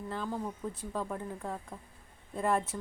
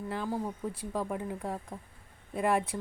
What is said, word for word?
నామము పూజింపబడును గాక. రాజ్యం